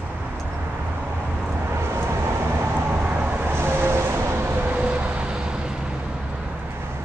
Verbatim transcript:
(no speech)